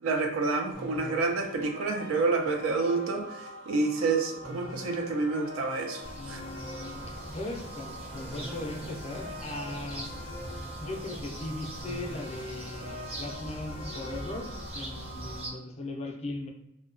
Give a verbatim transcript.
las recordamos como unas grandes películas y luego las ves de adulto y dices, ¿cómo es posible que a mí me gustaba eso? Pues, por eso voy a empezar. Ah, yo creo que sí viste la de Batman Forever, en donde sale Val Kilmer.